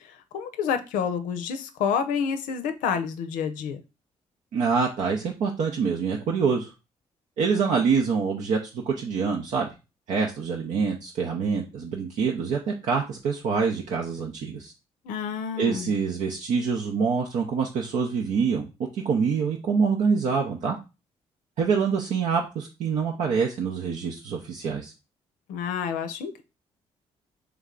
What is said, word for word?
Como que os arqueólogos descobrem esses detalhes do dia a dia? Ah, tá, isso é importante mesmo, e é curioso. Eles analisam objetos do cotidiano, sabe? Restos de alimentos, ferramentas, brinquedos e até cartas pessoais de casas antigas. Ah, Esses vestígios mostram como as pessoas viviam, o que comiam e como organizavam, tá? Revelando assim hábitos que não aparecem nos registros oficiais. ah, eu acho incrível.